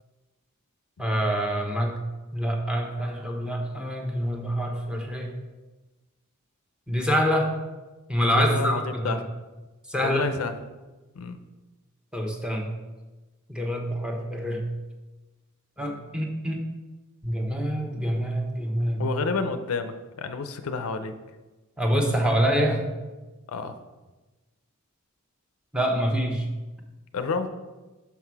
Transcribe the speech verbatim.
آه مك... لا، الكوكب لا، البحر في الري. دي سهلة. امال لو عايز والله العظيم أصعب سهل. والله سهلة. سهل. مم. طب استنى. جماد بحرف الر. آه، م- م. جماد جماد جماد. هو غالبا قدامك يعني، بص كده حواليك. أبص حواليا. اه. لا، مفيش. الرمل.